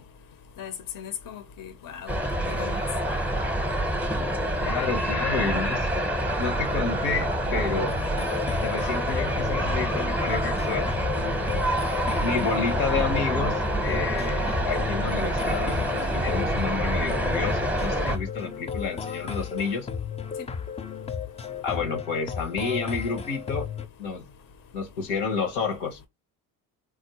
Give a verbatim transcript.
La decepción es como que, wow. Claro, claro, no te conté, pero recientemente se la con mi pareja actual. Mi bolita de amigos, eh, aquí no me gusta, es un nombre medio curioso. No sé si has visto la película El Señor de los Anillos. Sí. Ah, bueno, pues a mí y a mi grupito nos, nos pusieron los orcos.